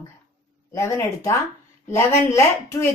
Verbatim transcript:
eleven எடுத்தா elevenல two